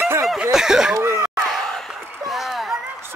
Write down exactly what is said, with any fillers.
Bitch,